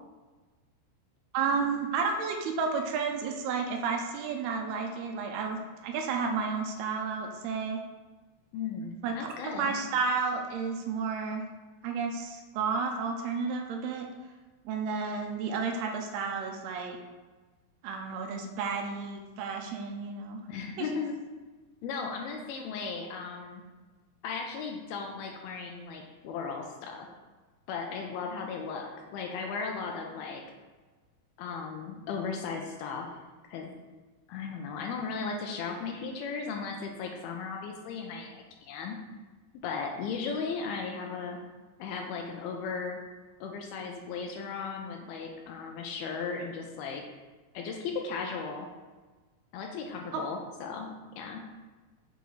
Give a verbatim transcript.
Um, I don't really keep up with trends. It's like if I see it and I like it, like I I guess I have my own style, I would say. Like part of my style is more, I guess, goth alternative a bit. And then the other type of style is like, I don't know, this baddie fashion, you know. No, I'm the same way. Um, I actually don't like wearing like floral stuff, but I love how they look. Like I wear a lot of like um oversized stuff because I don't know. I don't really like to show off my features unless it's like summer, obviously, and I, I can. But usually I have a I have like an over oversized blazer on with like um, a shirt and just like I just keep it casual. I like to be Oh, comfortable, so yeah.